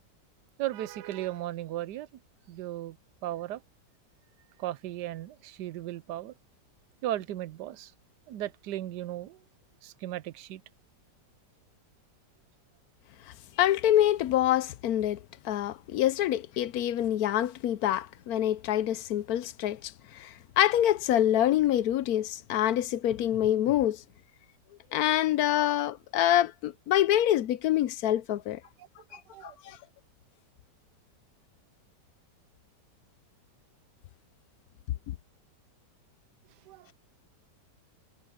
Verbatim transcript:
You're basically a morning warrior. You power up, coffee and sheer willpower. Your ultimate boss. That cling, you know, schematic sheet. Ultimate boss indeed. Uh, yesterday, it even yanked me back when I tried a simple stretch. I think it's uh, learning my routines, anticipating my moves, and uh, uh, my brain is becoming self aware.